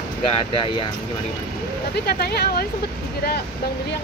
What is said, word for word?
nggak ada yang gimana-gimana. Tapi katanya awalnya sempet dikira Bang Billy yang